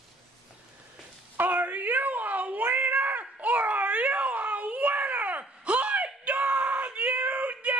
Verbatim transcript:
Are you a wiener or are you a winner? Hot dog, you